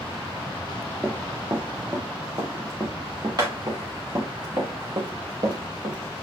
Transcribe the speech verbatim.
(no speech)